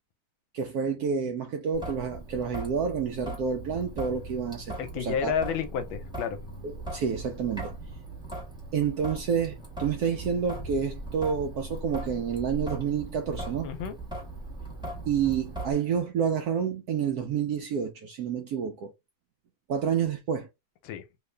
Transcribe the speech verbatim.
que fue el que, más que todo, que los, que los ayudó a organizar todo el plan, todo lo que iban a hacer. El O que ya sea, era a- delincuente, claro. sí, exactamente. Entonces, tú me estás diciendo que esto pasó como que en el año dos mil catorce, ¿no? Ujú. Y a ellos lo agarraron en el dos mil dieciocho, si no me equivoco, cuatro años después. Sí.